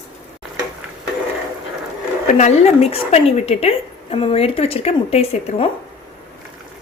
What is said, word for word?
இப்போ நல்லா மிக்ஸ் பண்ணி விட்டுட்டு நம்ம எடுத்து வச்சிருக்க முட்டையை சேர்த்துருவோம்.